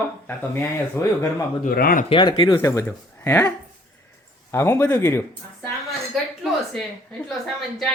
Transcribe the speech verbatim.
આ તો મેં અહીંયા જોયું ઘરમાં બધું રણ ફેડ કર્યું છે બધું. હે આ હું બધું કર્યું? સામાન કેટલો છે, એટલો સામાન